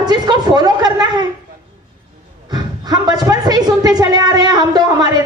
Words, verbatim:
जिसको फॉलो करना है, हम बचपन से ही सुनते चले आ रहे हैं, हम दो हमारे